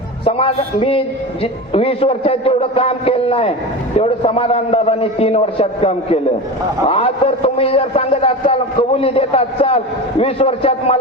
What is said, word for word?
समाज मी वीस वर्षात जेवढं काम केलं नाही तेवढं समाधानदादांनी तीन वर्षात काम केलं. आज जर तुम्ही जर सांगत असाल कबुली देत असाल वीस वर्षात मला